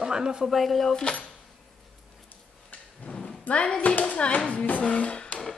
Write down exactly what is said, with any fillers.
Noch einmal vorbeigelaufen. Meine Lieben kleinen Süßen.